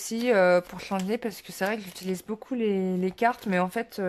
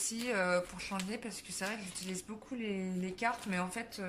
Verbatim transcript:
aussi euh, pour changer, parce que c'est vrai que j'utilise beaucoup les, les cartes, mais en fait